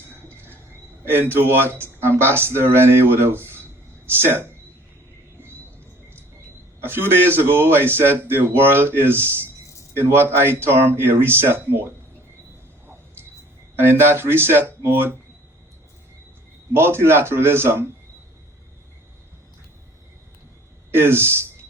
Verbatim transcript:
into what Ambassador Rene would have said. A few days ago, I said the world is in what I term a reset mode. And in that reset mode, multilateralism is